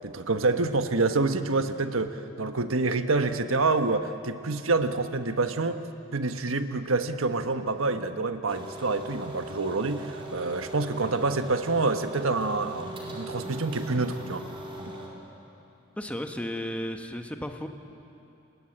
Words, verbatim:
Des trucs comme ça et tout, je pense qu'il y a ça aussi, tu vois, c'est peut-être euh, dans le côté héritage, et cetera, où tu es plus fier de transmettre des passions que des sujets plus classiques. Tu vois, moi je vois mon papa, il adorait me parler d'histoire et tout, il m'en parle toujours aujourd'hui. Euh, je pense que quand t'as pas cette passion, euh, c'est peut-être un- une transmission qui est plus neutre, tu vois. Ouais, c'est vrai, c'est c'est c'est pas faux.